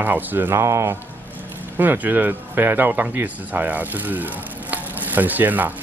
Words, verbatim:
蛮好吃的。然后因为我觉得北海道当地的食材啊，就是很鲜啦，